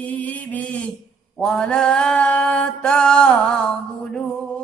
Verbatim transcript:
ولا تعضلوا